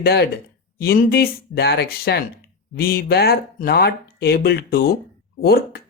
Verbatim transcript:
headed in this direction. We were not able to work